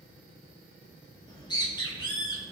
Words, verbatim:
(no speech)